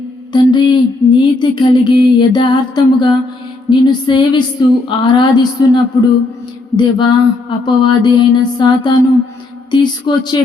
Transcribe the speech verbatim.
తండ్రి, నీతి కలిగి యథార్థముగా నిన్ను సేవిస్తూ ఆరాధిస్తున్నప్పుడు దేవా, అపవాది అయిన సాతాను తీసుకొచ్చే